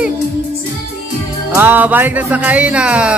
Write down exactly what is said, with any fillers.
Ah, balik na sa kainan.